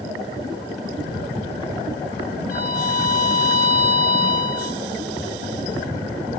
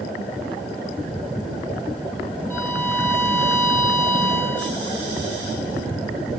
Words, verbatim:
(no speech)